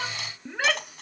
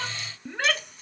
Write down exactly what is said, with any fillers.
Miss